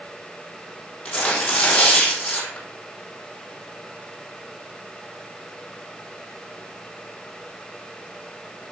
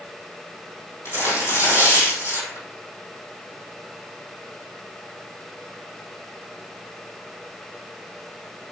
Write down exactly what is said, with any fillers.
(no speech)